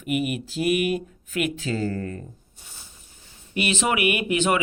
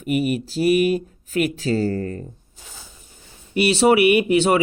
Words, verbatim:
이지 fit. 삐 소리 삐 소리